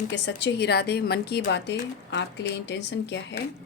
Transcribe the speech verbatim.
के सच्चे इरादे, मन की बातें, आपके लिए इंटेंशन क्या है।